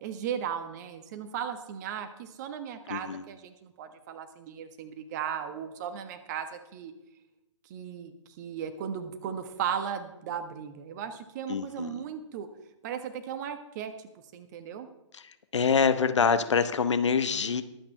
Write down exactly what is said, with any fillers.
é geral, né, você não fala assim: "Ah, aqui só na minha casa que a Uhum. gente não pode falar sem dinheiro, sem brigar", ou "Só na minha casa que que que é quando quando fala dá briga". Eu acho que é uma coisa Uhum. muito parece até que é um arquétipo, você entendeu? É verdade, parece que é uma energia,